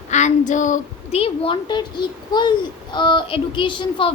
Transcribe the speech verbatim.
and uh, they wanted equal uh, education for